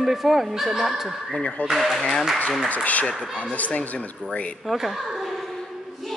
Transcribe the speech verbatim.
Before, you said not to. When you're holding up a hand, Zoom looks like shit, but on this thing, Zoom is great. Okay.